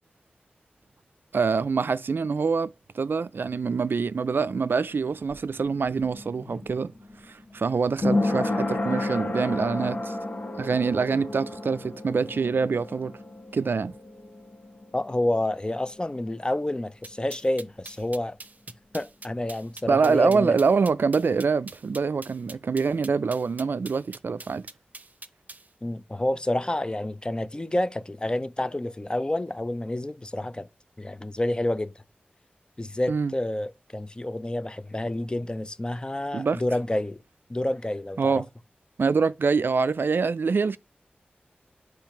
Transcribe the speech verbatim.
آه، هم حاسين ان هو ابتدى يعني ما ما بي ما بدأ ما بقاش يوصل نفس الرسالة اللي هم عايزين يوصلوها وكده. فهو دخل شوية في حتة الكوميرشال، بيعمل اعلانات اغاني، الاغاني بتاعته اختلفت، ما بقتش راب يعتبر كده يعني. اه، هو هي اصلا من الاول ما تحسهاش راب، بس هو انا يعني لا بصراحه لا، ليا الاول من الاول هو كان بادئ راب، البداية هو كان كان بيغني راب الاول، انما دلوقتي اختلف عادي. مم. هو بصراحه يعني كنتيجه كانت الاغاني بتاعته اللي في الاول اول ما نزلت بصراحه كانت يعني بالنسبه لي حلوه جدا. بالذات امم. آه، كان في اغنيه بحبها ليه جدا اسمها دورك البخت. جاي. دورك جاي لو اه، تعرفها. ما يدرك جاي او عارف، هي اللي هي